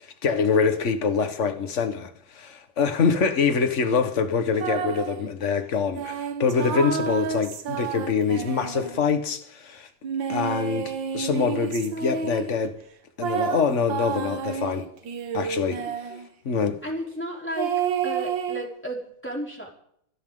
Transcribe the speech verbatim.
getting rid of people left, right, and centre. Um, even if you love them, we're going to get rid of them. They're gone. But with Invincible, it's like they could be in these massive fights, and someone would be, yep, they're dead, and they're like, oh no, no, they're not. They're fine, actually. Right. And it's not like a, like a gunshot.